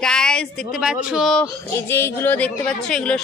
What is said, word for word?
guys দেখতে পাচ্ছ, এই যে এইগুলো দেখতে পাচ্ছ, এগুলো